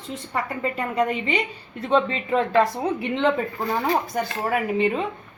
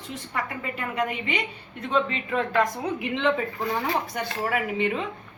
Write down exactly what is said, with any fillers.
చూసి పక్కన పెట్టాను కదా ఇవి. ఇదిగో బీట్రూట్ రసం గిన్నెలో పెట్టుకున్నాను, ఒకసారి చూడండి మీరు.